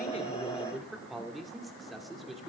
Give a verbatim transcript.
It, and remembered for qualities and successes which